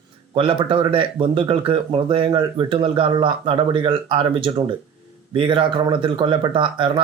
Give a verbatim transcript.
കൊല്ലപ്പെട്ടവരുടെ ബന്ധുക്കൾക്ക് മൃതദേഹങ്ങൾ വിട്ടു നൽകാനുള്ള നടപടികൾ ആരംഭിച്ചിട്ടുണ്ട്. ഭീകരാക്രമണത്തിൽ കൊല്ലപ്പെട്ട എറണാകുളം